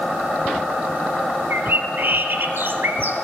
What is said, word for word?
(no speech)